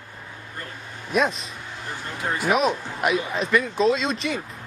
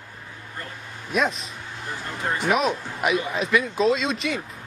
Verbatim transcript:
Really? Yes. There's no Terry Stepper? No. I, I've been, go with Eugene.